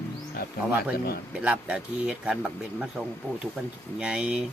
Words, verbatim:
เพราะว่าเพิ่นได้รับแต่ที่เฮ็ดขันบักเบนมาส่งปู่ทุกวันใหญ่